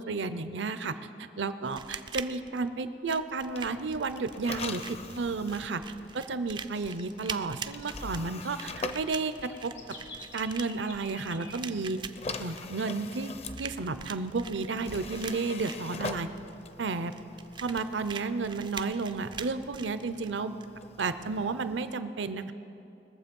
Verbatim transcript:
เรียน อย่างเงี้ยค่ะ แล้วก็จะมีการไปเที่ยวกันเวลาที่วันหยุดยาวหรือปิดเทอมอะค่ะ ก็จะมีไปอย่างงี้ตลอด ซึ่งเมื่อก่อนมันก็ไม่ได้กระทบกับการเงินอะไรอะค่ะ แล้วก็มี เอ่อ เงินที่ ที่สำหรับทำพวกนี้ได้ โดยที่ไม่ได้เดือดร้อนอะไร แต่พอมาตอนเนี้ยเงินมันน้อยลงอะ เรื่องพวกเนี้ยจริง ๆ แล้วอาจจะมองว่ามันไม่จำเป็นนะคะ